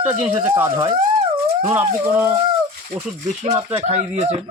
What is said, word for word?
একটা জিনিস এতে কাজ হয়, ধরুন আপনি কোনো ওষুধ বেশি মাত্রায় খাইয়ে দিয়েছেন,